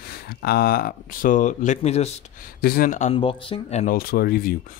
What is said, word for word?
Uh, so let me just, this is an unboxing and also a review.